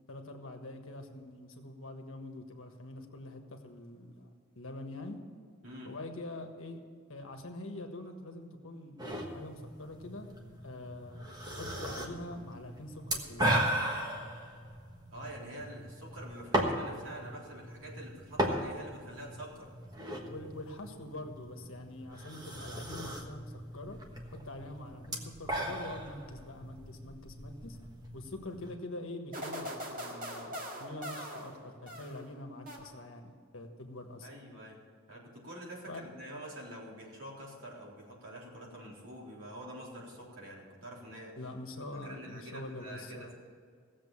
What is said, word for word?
تلات أربع دقايق كده عشان يمسكوا في بعض جامد وتبقى الخميرة في كل حتة في اللبن يعني. مم. وبعد كده إيه آه، عشان هي دونت لازم تكون حاجة مسكرة كده آه، تحط فيها معلقتين سكر في النص. اه يعني هي السكر بيبقى في الكريمه نفسها، انا بحسب الحاجات اللي بتتحط عليها اللي بتخليها تسكر. وال- والحشو برضه بس يعني عشان العجينة نفسها مسكرة حط عليها معلقتين سكر كده وقعد منكس بقى منكس منكس منكس. والسكر كده كده إيه بيخلي الخميرة أكتر، بيخلي العجينة معاك أسرع يعني تكبر أسرع. ايوه ايوه، انا كنت كل ده فاكر ان هي مثلا لو بيحشوها كاستر او بيحط عليها شوكولاته من فوق بيبقى هو ده مصدر السكر، يعني كنت اعرف ان هي لا مش هو فاكر ان مش العجينه هو ده بتبقى بس كده.